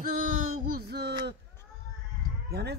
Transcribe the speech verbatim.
uzun uzun. Yani